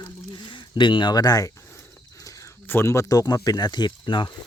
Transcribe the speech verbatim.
ดึงเอาก็ได้ฝนบ่ตกมาเป็นอาทิตย์เนาะ